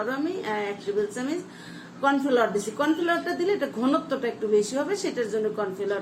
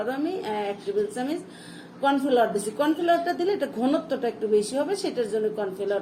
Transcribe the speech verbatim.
আমি এক টেবিল চামচ কর্নফ্লাওয়ার দিছি। কর্নফ্লাওয়ারটা দিলে এটা ঘনত্বটা একটু বেশি হবে, সেটার জন্য কর্নফ্লাওয়ার